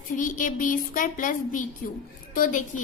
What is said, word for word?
Three A B square plus B cube. तो देखिए